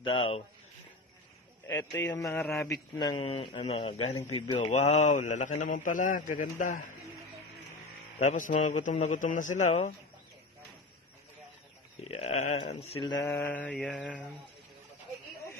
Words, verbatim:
daw. Ito yung mga rabbit ng ano, galing P B O. Wow, lalaki naman pala, gaganda. Tapos mga gutom na gutom na sila, oh. Yan sila, yan.